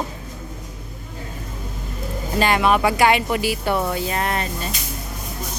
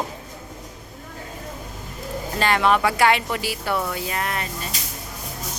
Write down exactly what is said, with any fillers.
Na, mga pagkain po dito. Yan.